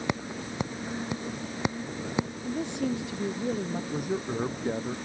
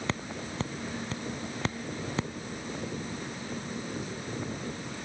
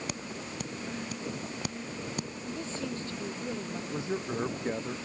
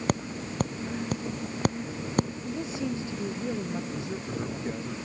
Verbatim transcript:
This seems to be really much. Was your herb gathered